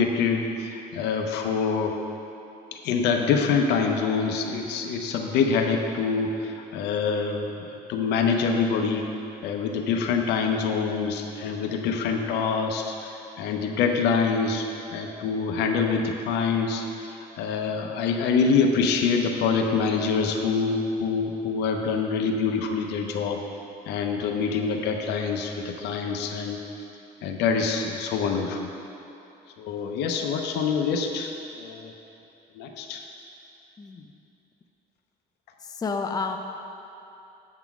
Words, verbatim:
uh, for in the different time zones. It's it's a big headache to uh, to manage everybody uh, with the different time zones and with the different tasks and the deadlines uh, to handle with the clients. uh, I, I really appreciate the project managers who, who who have done really beautifully their job and uh, meeting the deadlines with the clients, and, and that is so wonderful. So yes, what's on your list uh, next? So, um,